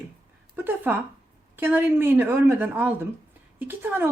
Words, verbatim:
Bu defa kenar ilmeğini örmeden aldım. iki tane